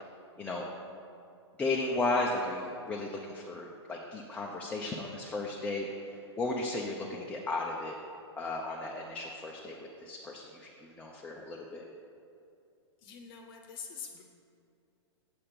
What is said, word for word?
you know, dating wise? Like, are you really looking for like deep conversation on this first date? What would you say you're looking to get out of it uh, on that initial first date with this person you've you've known for a little bit? You know what? This is